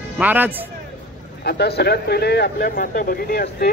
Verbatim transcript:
महाराज आता सगळ्यात पहिले आपल्या माता भगिनी असते